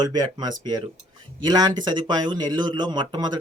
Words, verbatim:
Dolby atmosphere ఇలాంటి సదుపాయం నెల్లూరులో మొట్టమొదటి